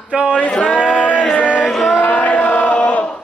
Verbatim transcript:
祝你生日快乐！